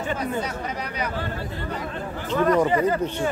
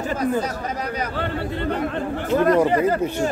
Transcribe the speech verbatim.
سبعمية وأربعين باش